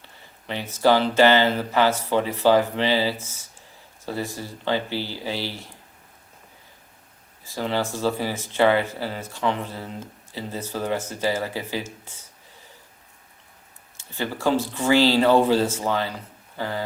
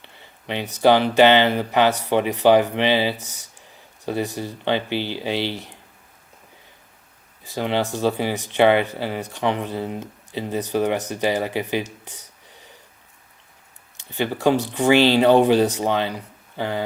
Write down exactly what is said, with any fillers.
I mean, it's gone down in the past forty-five minutes, so this is, might be a, if someone else is looking at this chart and is confident in, in this for the rest of the day, like if it if it becomes green over this line, uh,